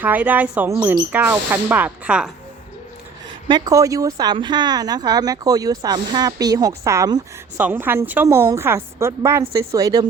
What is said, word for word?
ขายได้ สองหมื่นเก้าพัน บาทค่ะแมคโคร ยู สามสิบห้า นะคะแมคโคร ยู สามสิบห้า ปีหกสาม สองพัน ชั่วโมงค่ะรถบ้านสวยๆ